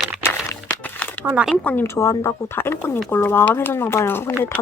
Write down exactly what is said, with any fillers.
아, 나 앵꼬님 좋아한다고 다 앵꼬님 걸로 마감해줬나봐요. 근데 다